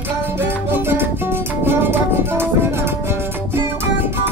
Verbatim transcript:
(no speech)